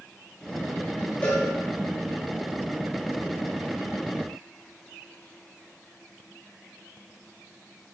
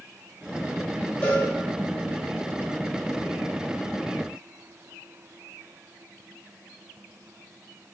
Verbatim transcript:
(no speech)